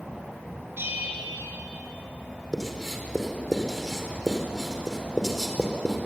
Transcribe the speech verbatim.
(no speech)